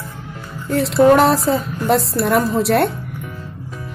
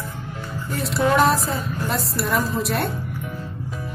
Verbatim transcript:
ये थोड़ा सा बस नरम हो जाए